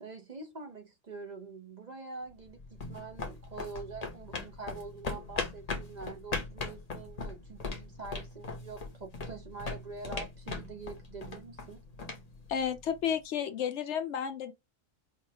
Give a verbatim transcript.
Ee, şeyi sormak istiyorum. Buraya gelip gitmen kolay olacak mı? Bugün kaybolduğundan bahsettin. Nerede oturuyorsun? Çünkü bizim servisimiz yok. Toplu taşımayla buraya rahat bir şekilde gelip gidebilir misin? Ee, tabii ki gelirim. Ben de